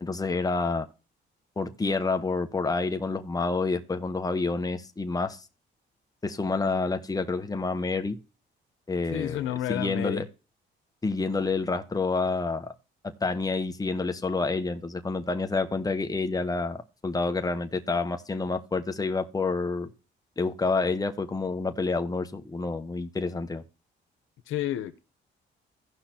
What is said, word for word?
Entonces era por tierra, por, por aire con los magos y después con los aviones y más. Se suma la, la chica, creo que se llamaba Mary, Sí, su eh, nombre era Mary. siguiéndole, siguiéndole el rastro a, a Tania y siguiéndole solo a ella. Entonces cuando Tania se da cuenta de que ella, la soldado que realmente estaba más siendo más fuerte, se iba por, le buscaba a ella, fue como una pelea uno versus uno muy interesante. Sí,